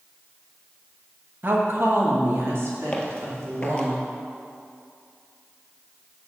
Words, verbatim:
How calm the aspect of the lawn!